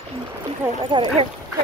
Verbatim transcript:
Okay, I got it. Here. Here.